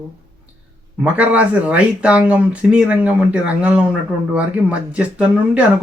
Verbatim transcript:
మకర రాశి రైతాంగం, సినీ రంగం వంటి రంగంలో ఉన్నటువంటి వారికి మధ్యస్థం నుండి అనుకూల